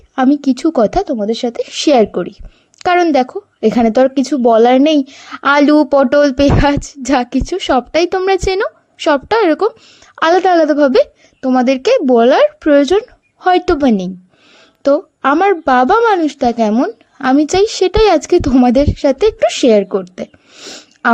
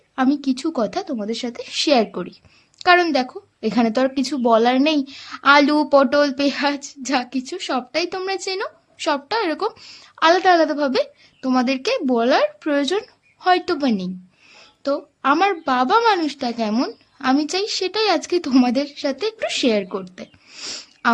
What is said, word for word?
আমি কিছু কথা তোমাদের সাথে শেয়ার করি, কারণ দেখো এখানে তো আর কিছু বলার নেই। আলু, পটল, পেঁয়াজ যা কিছু সবটাই তোমরা চেনো, সবটা এরকম আলাদা আলাদাভাবে তোমাদেরকে বলার প্রয়োজন হয়তো বা নেই। তো আমার বাবা মানুষটা কেমন আমি চাই সেটাই আজকে তোমাদের সাথে একটু শেয়ার করতে।